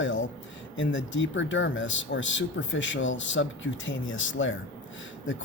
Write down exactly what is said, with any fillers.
oil in the deeper dermis or superficial subcutaneous layer. The